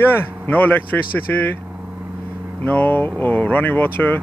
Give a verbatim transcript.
Yeah, no electricity, no uh, running water.